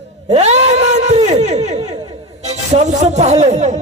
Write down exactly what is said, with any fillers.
ए मंत्री, सबसे पहले